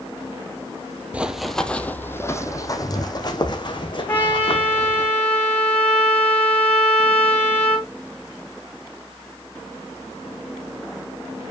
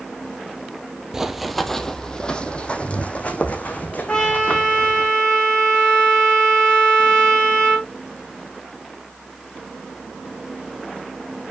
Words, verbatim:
(no speech)